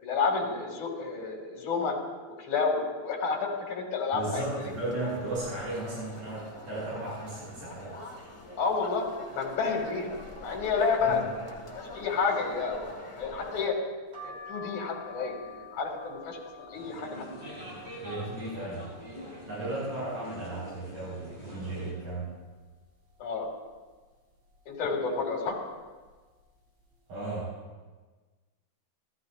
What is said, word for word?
الالعاب الزو... زوما وكلاو فاكر انت الالعاب بالظبط دي؟ لو ده بتوصل عليها مثلا ممكن اقعد ثلاث اربع خمس ست ساعات. اه والله بنبهر بيها مع ان هي لعبه مش اي حاجه، هي حتى هي اتنين دي حتى باين، عارف انت ما فيهاش اصلا اي حاجه حتى. هي اتنين دي فعلا. انا دلوقتي بعرف اعمل العاب زي كده وجيري كمان. اه انت اللي بتبرمجها صح؟ اه